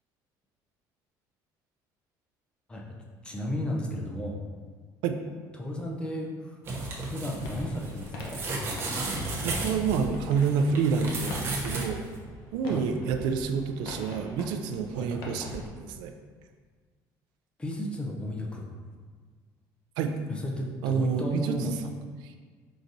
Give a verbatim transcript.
はい、えっと、ちなみになんですけれども、はい。徹さんって、普段何されてるんですか？僕は今、完全なフリーランスなんですけど、主にやってる仕事としては、美術の翻訳をしてるんですね。美術の翻訳。はい。えそれってあどういったの、美術ものなんですか？